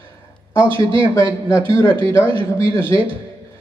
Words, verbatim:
Als je dicht bij Natura tweeduizend gebieden zit,